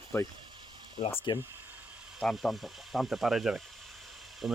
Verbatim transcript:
tutaj laskiem. Tam, tam, tamte parę drzewek.